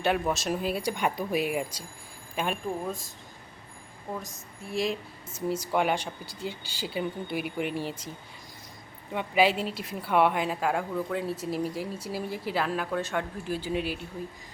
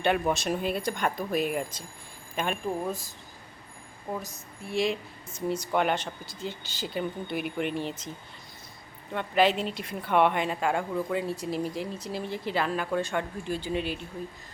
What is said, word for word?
ডাল বসানো হয়ে গেছে, ভাতও হয়ে গেছে। তাহলে টোস্ট ওটস দিয়ে কিশমিশ কলা সব কিছু দিয়ে একটু শেকের মতন তৈরি করে নিয়েছি। তোমার প্রায় দিনই টিফিন খাওয়া হয় না, তাড়াহুড়ো করে নিচে নেমে যাই, নিচে নেমে যাই কি রান্না করে শর্ট ভিডিওর জন্য রেডি হই।